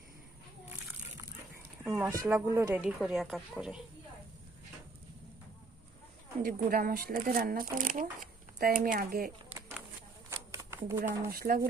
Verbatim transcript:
মশলাগুলো রেডি করি এক এক করে। যে গুঁড়া মশলাতে রান্না করব, তাই আমি আগে গুঁড়া মশলাগুলো